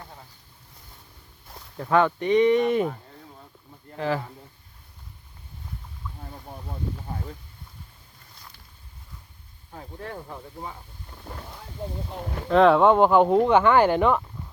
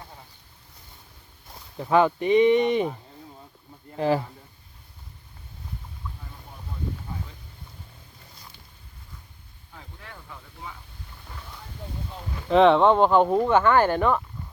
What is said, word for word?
จะพาตีเออเออว่าบ่เขาหูก็ให้แหละเนาะ